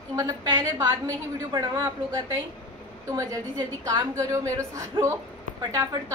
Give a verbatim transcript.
मतलब पहले बाद में ही वीडियो बनावा आप लोग कहते हैं, तो मैं जल्दी जल्दी काम करो मेरो सारो फटाफट